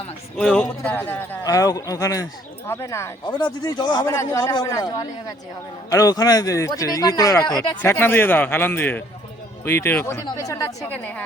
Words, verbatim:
ওখানে হবে না হবে না দিদি জল হবে না হবে হবে না জল হয়ে গেছে হবে না আরে ওখানে ই করে রাখো ছেকনা দিয়ে দাও হেলান দিয়ে ওইটার ওখানে পেছনটা ছেকে নে।